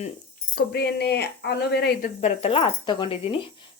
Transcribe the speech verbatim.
ಕೊಬ್ಬರಿ ಎಣ್ಣೆ ಆಲೋವೆರಾ ಇದ್ದದ್ದು ಬರುತ್ತಲ್ಲ ಅದು ತೊಗೊಂಡಿದ್ದೀನಿ.